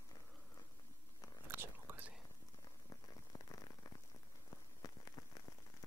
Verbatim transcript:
facciamo così.